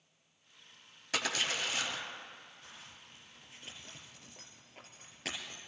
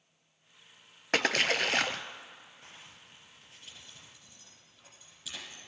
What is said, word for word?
(no speech)